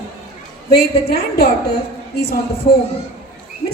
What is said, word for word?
where the granddaughter is on the phone.